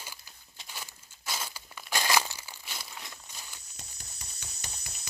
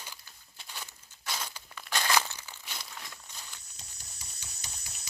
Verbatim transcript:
(no speech)